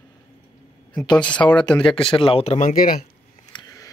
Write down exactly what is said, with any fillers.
Entonces ahora tendría que ser la otra manguera.